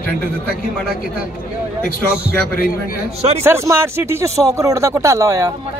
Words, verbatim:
Tender ਦਿੱਤਾ ਕਿ ਮਾੜਾ ਕੀਤਾ। ਇੱਕ ਸਟਾਪ ਗੈਪ ਅਰੇਂਜਮੈਂਟ ਹੈ। ਸਰ ਸਮਾਰਟ ਸਿਟੀ 'ਚ ਸੌ ਕਰੋੜ ਦਾ ਘੁਟਾਲਾ ਹੋਇਆ।